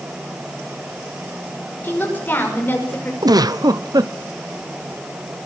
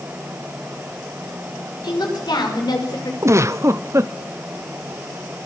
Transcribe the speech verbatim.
She looks down and notices her